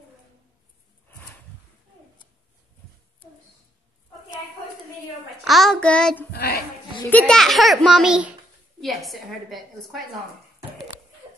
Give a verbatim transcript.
All good. All right. Did that hurt, Mommy? Yes, it hurt a bit. It was quite long.